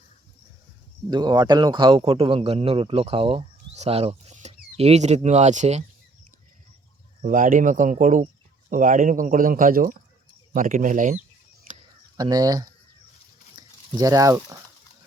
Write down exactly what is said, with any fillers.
હોટલનું ખાવું ખોટું, પણ ઘરનો રોટલો ખાવો સારો. એવી જ રીતનું આ છે વાડીમાં કંકોડું. વાડીનું કંકોડું તમે ખાજો માર્કેટમાં લાવીને. અને જ્યારે આ